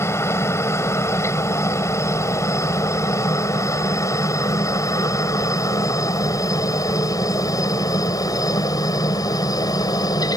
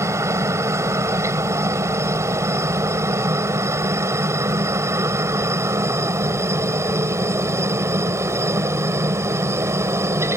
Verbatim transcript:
(no speech)